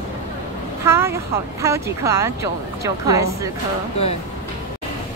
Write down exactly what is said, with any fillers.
它有好，它有几颗啊？九九颗还是十颗？对。